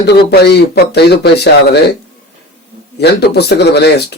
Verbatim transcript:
ಎಂಟು ರೂಪಾಯಿ ಇಪ್ಪತ್ತೈದು ಪೈಸೆ ಆದರೆ ಎಂಟು ಪುಸ್ತಕದ ಬೆಲೆ ಎಷ್ಟು?